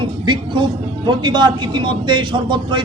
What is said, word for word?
বিক্ষোভ প্রতিবাদ ইতিমধ্যে সর্বত্রই